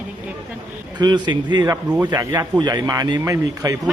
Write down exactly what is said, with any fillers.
คือสิ่งที่รับรู้จากญาติผู้ใหญ่มานี้ไม่มีใครพูด